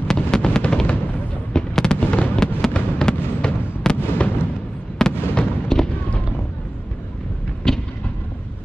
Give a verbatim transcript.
(no speech)